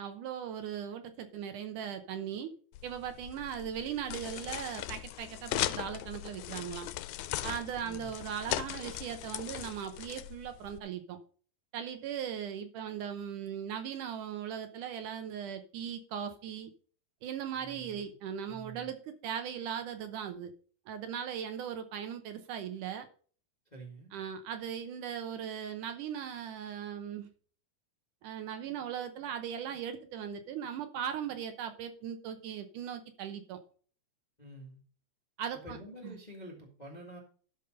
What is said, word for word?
அவ்ளோ ஒரு ஊட்டச்சத்து நிறைந்த தண்ணி. இப்ப பார்த்தீங்கன்னா, அது வெளிநாடுகள்ல பாக்கெட் பாக்கெட்டா போட்டு டாலர் கணக்குல விக்கிறாங்களாம். அது அந்த ஒரு அழகான விஷயத்த வந்து நம்ம அப்படியே ஃபுல்லா புறந்தள்ளிட்டோம். தள்ளிட்டு இப்ப அந்த ம் நவீன உலகத்துல எல்லாம் இந்த டீ, காஃபி இந்த மாரி அ நம்ம உடலுக்கு தேவையில்லாதது தான் அது. அதனால எந்த ஒரு பயனும் பெருசா இல்ல. சரிங்க. ஆ அது இந்த ஒரு நவீன ம் அ நவீன உலகத்துல அதையெல்லாம் எடுத்துட்டு வந்துட்டு, நம்ம பாரம்பரியத்த அப்படியே பின்தோக்கி பின்னோக்கி தள்ளிட்டோம். ம். அத அப்ப கொ இந்த மாரி விஷயங்கள் இப்ப பண்ணுனா